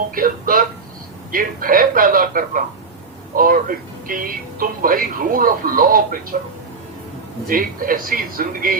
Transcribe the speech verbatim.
के अंदर ये भय पैदा करना और कि तुम भाई रूल ऑफ लॉ पे चलो, एक ऐसी जिंदगी